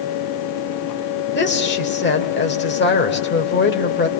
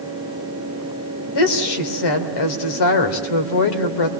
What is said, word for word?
This she said as desirous to avoid her breath